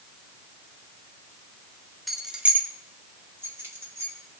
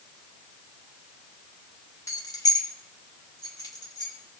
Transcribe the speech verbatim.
(no speech)